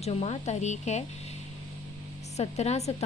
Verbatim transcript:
जुमा तारीख है सत्रह सितंबर